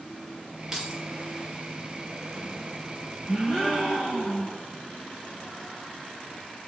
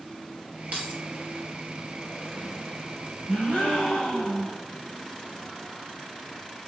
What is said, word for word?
(no speech)